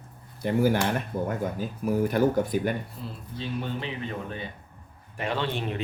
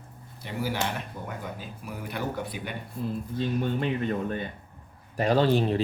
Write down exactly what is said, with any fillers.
แต่มือหนานะบอกไว้ก่อนนี้มือทะลุกับสิบแล้วเนี่ยยิงมือไม่มีประโยชน์เลยอ่ะแต่ก็ต้องยิงอยู่ดี